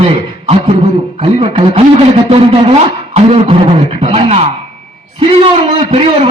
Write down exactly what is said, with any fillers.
அத்தனை பேரும் கல்வி கல்வி கலை கற்று வருகிறார்களா? அதில் ஒரு குறைபாடு இருக்கின்றன. சிறியோர் முதல் பெரியோர்